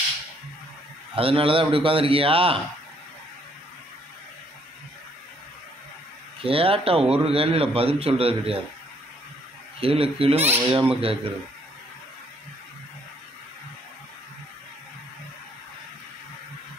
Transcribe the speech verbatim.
அதனால தான் இப்படி உட்காந்துருக்கியா? கேட்டால் ஒரு கேள்வியில் பதில் சொல்கிறது கிடையாது, கீழே கீழுன்னு ஓயாமல் கேட்குறது.